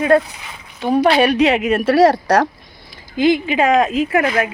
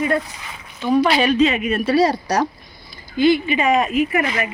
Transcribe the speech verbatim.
ಗಿಡ ತುಂಬ ಹೆಲ್ದಿ ಆಗಿದೆ ಅಂತೇಳಿ ಅರ್ಥ. ಈ ಗಿಡ ಈ ಕಾಲದಾಗಿ